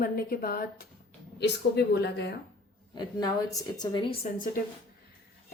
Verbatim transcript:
बनने के बाद इसको भी बोला गया, now it's it's a very sensitive